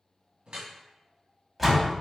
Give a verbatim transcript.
(no speech)